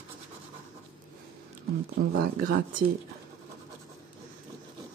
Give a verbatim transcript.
Donc on va gratter